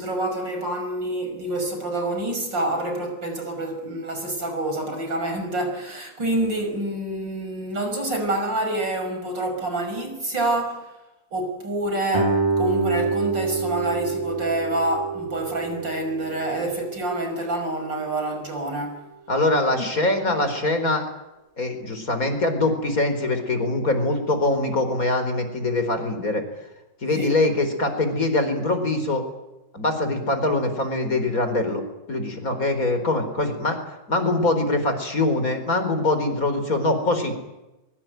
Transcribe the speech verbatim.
trovato nei panni di questo protagonista avrei pensato la stessa cosa praticamente, quindi mh, non so se magari è un po' troppa malizia oppure comunque nel contesto magari si poteva un po' fraintendere ed effettivamente la nonna aveva ragione. Allora la scena, la scena è giustamente a doppi sensi perché comunque è molto comico come anime e ti deve far ridere. Ti vedi lei che scatta in piedi all'improvviso, abbassati il pantalone e fammi vedere il randello. Lui dice no, che, che come così, ma manca un po' di prefazione, manca un po' di introduzione, no, così.